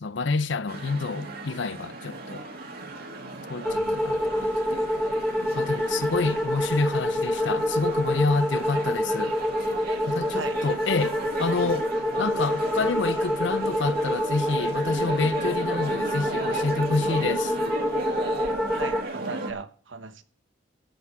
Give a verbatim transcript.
そのマレーシアのインド以外はちょっと通っちゃったなって感じで、あ、でもすごい面白い話でした。すごく盛り上がってよかったです。またちょっと、ええ、あの、なんか他にも行くプランとかあったらぜひ私も勉強になるのでぜひ教えてほしいです。はい、またじゃあ話